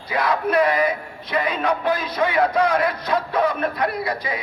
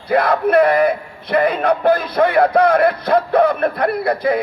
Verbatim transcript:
যে আপনি সেই নব্বই ছয় হাজার এর শব্দ আপনি ছাড়িয়ে গেছে।